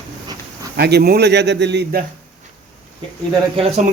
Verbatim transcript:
ಹಾಗೆ ಮೂಲ ಜಾಗದಲ್ಲಿ ಇದ್ದ ಇದರ ಕೆಲಸ